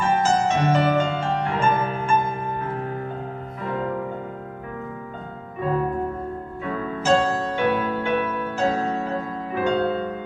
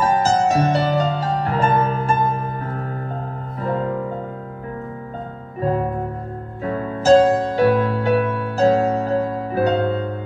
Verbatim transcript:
(no speech)